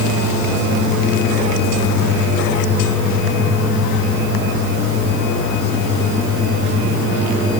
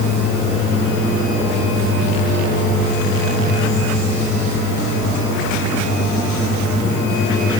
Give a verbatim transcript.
(no speech)